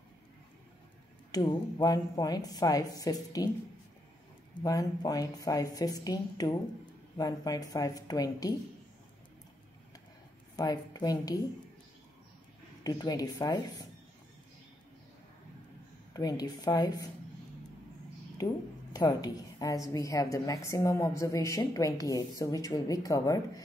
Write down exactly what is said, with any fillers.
to one point five fifteen, one point five fifteen to one point five twenty, five twenty to twenty-five, twenty-five to thirty. As we have the maximum observation twenty-eight, so which will be covered